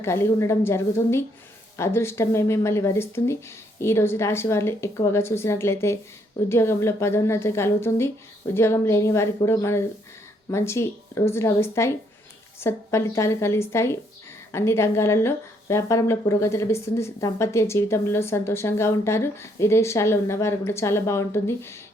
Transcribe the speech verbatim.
కలిగి ఉండడం జరుగుతుంది. అదృష్టమే మిమ్మల్ని వరిస్తుంది. ఈరోజు రాశి వారు ఎక్కువగా చూసినట్లయితే ఉద్యోగంలో పదోన్నతి కలుగుతుంది. ఉద్యోగం లేని వారికి కూడా మన మంచి రోజు లభిస్తాయి. సత్ఫలితాలు కలిగిస్తాయి. అన్ని రంగాలలో వ్యాపారంలో పురోగతి లభిస్తుంది. దాంపత్య జీవితంలో సంతోషంగా ఉంటారు. విదేశాల్లో ఉన్నవారు కూడా చాలా బాగుంటుంది.